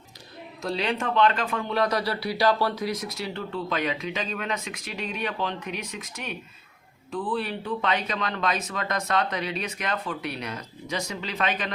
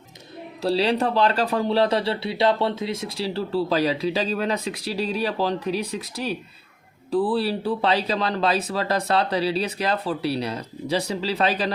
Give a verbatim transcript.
तो length of arc का formula था जो theta upon three sixty into two पाई है। थीटा की ना sixty degree upon three sixty, two into pi का मान बाईस बटा सात, रेडियस क्या फोर्टीन है। जस्ट सिंप्लीफाई करना